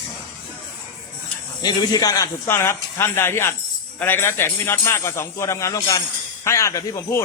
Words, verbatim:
นี่คือวิธีการอัดถูกต้องนะครับท่านใดที่อัดอะไรก็แล้วแต่ที่มีน็อตมากกว่าสองตัวทำงานร่วมกันให้อัดแบบที่ผมพูด